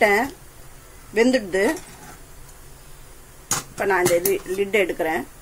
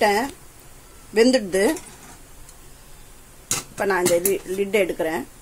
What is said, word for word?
விட்டேன், வெந்துடுது. இப்ப நான் இந்த லிட் எடுக்கிறேன்.